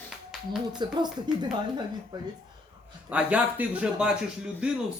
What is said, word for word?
Ну, це просто ідеальна відповідь. А як ти вже бачиш людину в